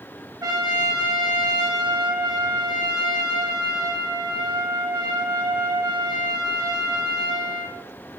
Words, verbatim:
(no speech)